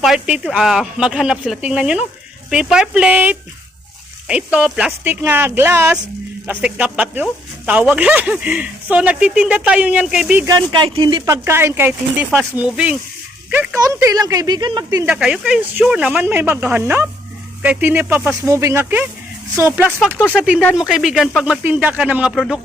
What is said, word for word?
party, uh, maghanap sila. Tingnan nyo, no? Paper plate. Ito, plastic nga, glass. Plastic kapat, no? Tawag. So, nagtitinda tayo niyan, kaibigan, kahit hindi pagkain, kahit hindi fast moving. Kahit kaunti lang, kaibigan, magtinda kayo. Kaya sure naman, may maghanap. Kahit hindi pa fast moving, okay? So, plus factor sa tindahan mo, kaibigan, pag magtinda ka ng mga produkto,